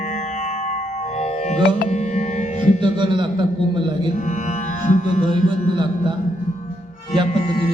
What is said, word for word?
ग शुद्ध ग न लागता कोम लागेल, शुद्ध ग न लागता या पद्धतीने